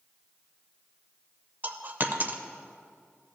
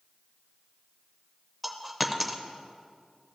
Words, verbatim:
(no speech)